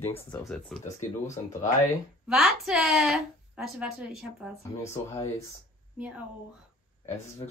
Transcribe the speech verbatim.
Dingsens aufsetzen. Das geht los in drei. Warte! Warte, warte, ich hab was. Mir ist so heiß. Mir auch. Es ist wirklich